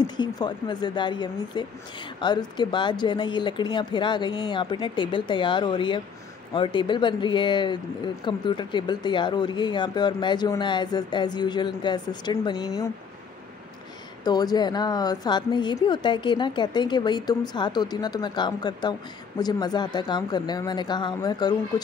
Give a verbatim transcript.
थी बहुत मज़ेदार यमी से। और उसके बाद जो है ना ये लकड़ियाँ फिर आ गई हैं। यहाँ पे ना टेबल तैयार हो रही है और टेबल बन रही है, कंप्यूटर टेबल तैयार हो रही है यहाँ पे। और मैं जो ना एज एज़ यूजुअल इनका असिस्टेंट बनी हुई हूँ। तो जो है ना साथ में ये भी होता है कि ना कहते हैं कि भाई तुम साथ होती ना तो मैं काम करता हूँ, मुझे मज़ा आता है काम करने में। मैंने कहा हाँ मैं करूँ, कुछ